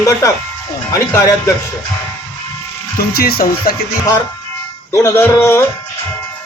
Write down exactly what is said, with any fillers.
संघटक आणि कार्याध्यक्ष. तुमची संस्था किती? फार दोन हजार